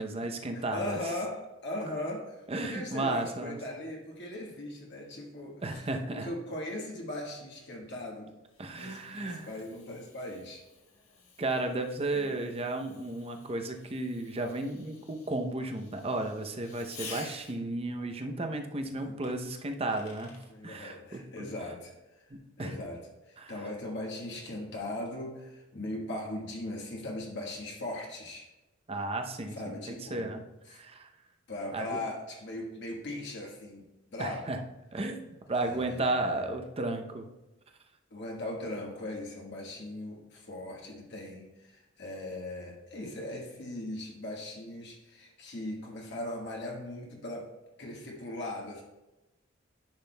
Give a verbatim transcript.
As esquentadas. Aham, aham. E você gosta de Massa, massa. comentar nele porque ele existe, né? Tipo, o que eu conheço de baixinho esquentado, esse país não tá esse país. Cara, deve ser já um- uma coisa que já vem com o combo junto, né? Olha, você vai ser baixinho e juntamente com isso vem um plus esquentado, né? Exato, exato. Então vai ter um baixinho esquentado, meio parrudinho assim, sabe? Os baixinhos fortes, Ah, sim, sim, sabe? tem que ser, Tipo, né? pra, Agu- pra, tipo meio, meio pincher assim, brabo. Pra aguentar o tranco. Aguentar o tranco, é isso, é um baixinho forte, ele tem. É, é isso, é esses baixinhos que começaram a malhar muito para crescer pro lado,